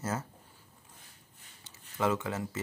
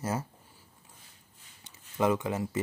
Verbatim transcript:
ya. Lalu kalian pilih